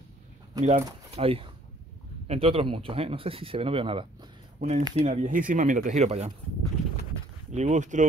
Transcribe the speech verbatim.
Mirad, ahí. Entre otros muchos, ¿eh? No sé si se ve, no veo nada. Una encina viejísima, mira, te giro para allá. Ligustrum.